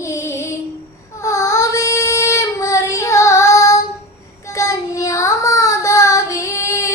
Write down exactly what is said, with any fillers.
ആവേ മറിയ കന്യാമാതാവേ